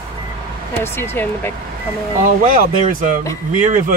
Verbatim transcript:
I see it here in the back camera. Oh wow, there is a rear reverse